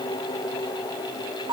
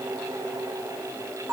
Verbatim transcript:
(no speech)